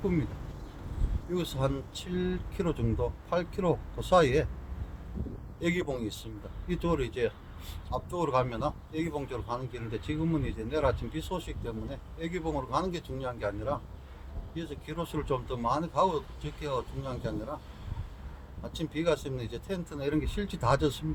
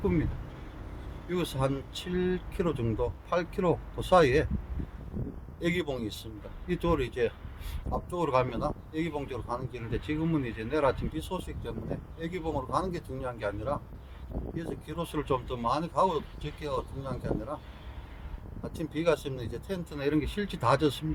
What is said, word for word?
구미 여기서 한 칠 킬로미터 정도, 팔 킬로미터 그 사이에 애기봉이 있습니다. 이쪽으로 이제 앞쪽으로 가면 애기봉 쪽으로 가는 길인데, 지금은 이제 내일 아침 비 소식 때문에 애기봉으로 가는 게 중요한 게 아니라, 여기서 키로수를 좀 더 많이 가고 적게 가고 중요한 게 아니라, 아침 비가 왔으면 이제 텐트나 이런 게 실지 다 졌습니다.